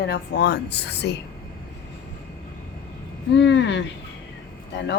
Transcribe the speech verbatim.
Ten of Wands. See. Hmm. Ten